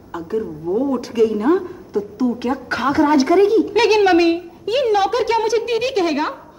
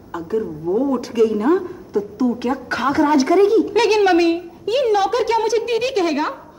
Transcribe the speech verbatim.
अगर वो उठ गई ना तो तू क्या खाक राज करेगी? लेकिन मम्मी, ये नौकर क्या मुझे दीदी कहेगा?